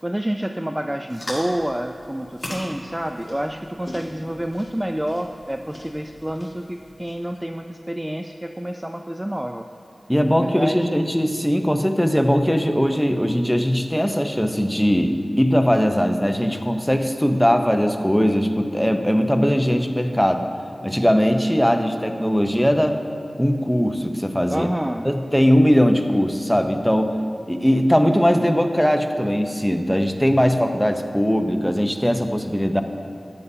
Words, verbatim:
Quando a gente já tem uma bagagem boa, como tu tem, sabe? Eu acho que tu consegue desenvolver muito melhor é, possíveis planos do que quem não tem muita experiência e quer começar uma coisa nova. E é bom que hoje a gente, sim, com certeza, e é bom que hoje, hoje em dia a gente tem essa chance de ir para várias áreas, né? A gente consegue estudar várias coisas, tipo, é, é muito abrangente o mercado. Antigamente a área de tecnologia era um curso que você fazia, uhum. Tem um milhão de cursos, sabe? Então... E está muito mais democrático também o ensino. Então, a gente tem mais faculdades públicas, a gente tem essa possibilidade